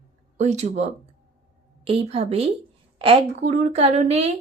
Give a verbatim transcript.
ওই যুবক। এইভাবেই এক গুরুর কারণে